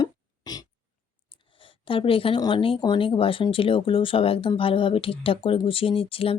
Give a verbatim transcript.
তারপরে এখানে অনেক অনেক বাসন ছিল, ওগুলোও সব একদম ভালোভাবে ঠিকঠাক করে গুছিয়ে নিচ্ছিলাম।